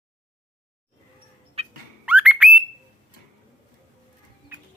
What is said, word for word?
(no speech)